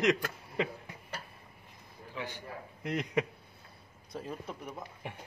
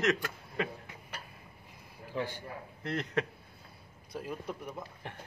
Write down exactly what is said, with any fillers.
Iya. Sa YouTube itu, Pak.